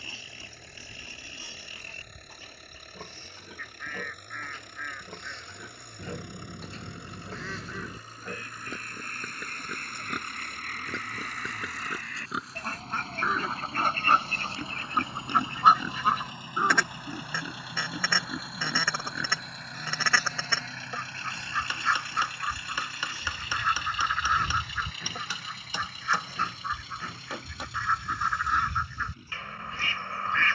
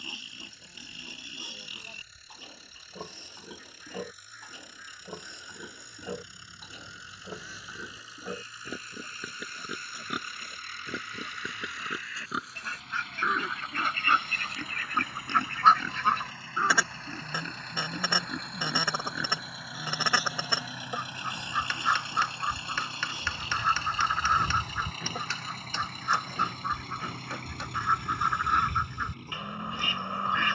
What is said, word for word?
(no speech)